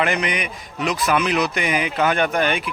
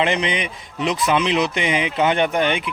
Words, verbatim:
अखाड़े में लोग शामिल होते हैं। कहा जाता है कि